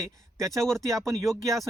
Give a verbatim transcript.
त्याच्यावरती आपण योग्य असं